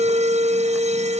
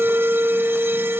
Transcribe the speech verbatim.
(no speech)